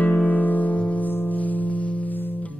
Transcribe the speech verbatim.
(no speech)